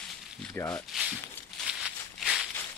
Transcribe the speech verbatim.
He's got